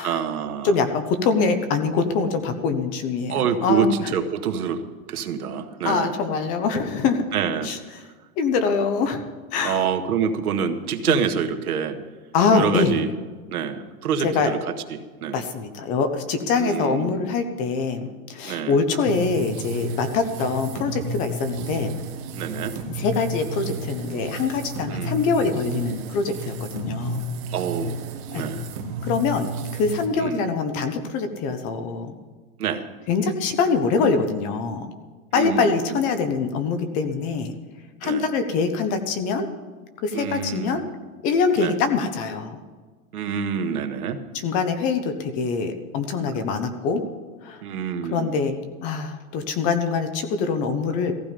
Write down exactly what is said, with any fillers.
좀 아. 약간 고통의 아닌 고통을 좀 받고 있는 중이에요. 어이 그거 아. 진짜 고통스럽겠습니다. 네. 아 정말요? 네. 힘들어요. 어 그러면 그거는 직장에서 이렇게 아 여러 가지 네. 네 프로젝트들을 제가 같이 네. 맞습니다. 여 직장에서 음. 업무를 할 때 올 네. 초에 이제 맡았던 프로젝트가 있었는데 네네. 세 가지의 프로젝트였는데 한 가지당 한 삼 음. 개월이 걸리는 프로젝트였거든요. 어우 네. 예. 그러면 그 삼 개월이라는 음. 건 단기 프로젝트여서 네. 굉장히 시간이 오래 걸리거든요. 빨리빨리 음. 쳐내야 되는 업무기 때문에 한 네. 달을 계획한다 치면 그 세 음. 가지면 일 년 계획이 네. 딱 맞아요. 음 네네. 중간에 회의도 되게 엄청나게 많았고 음. 그런데 아 또 중간중간에 치고 들어오는 업무를